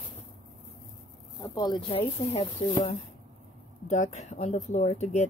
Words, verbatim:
I apologize. I have to uh, duck on the floor to get